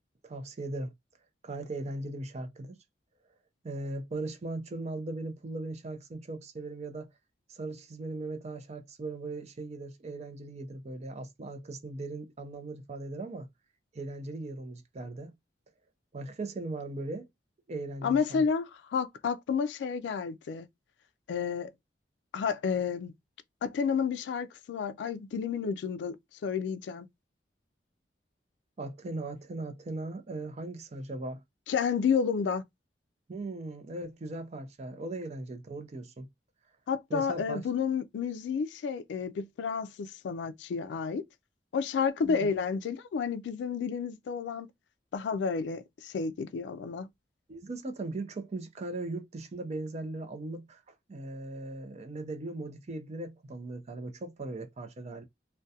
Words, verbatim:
Tavsiye ederim. Gayet eğlenceli bir şarkıdır. Ee, Barış Manço'nun Alda Beni Pulla Beni şarkısını çok severim ya da Sarı Çizmeli Mehmet Ağa şarkısı böyle, böyle şey gelir, eğlenceli gelir böyle. Aslında arkasında derin anlamlar ifade eder ama eğlenceli gelir o müziklerde. Başka senin var mı böyle Ama eğlenceli şarkı? mesela hak, aklıma şey geldi. Ee, ha- e, Athena'nın bir şarkısı var. Ay dilimin ucunda söyleyeceğim. Athena, Athena, Athena e, hangisi acaba? Kendi yolumda. Hmm, evet güzel parça. O da eğlenceli. Doğru diyorsun. Hatta Mesela e, baş... bunun müziği şey e, bir Fransız sanatçıya ait. O şarkı da Hmm. eğlenceli ama hani bizim dilimizde olan daha böyle şey geliyor bana. Bizde zaten birçok müzik aleti yurt dışında benzerleri alınıp eee ne deniyor modifiye edilerek kullanılıyor galiba. Çok var öyle parça galiba.